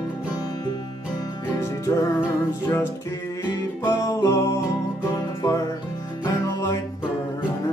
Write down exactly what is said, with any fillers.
Easy turns, just keep along on the fire and the light burn.